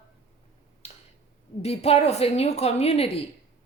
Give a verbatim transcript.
be part of a new community.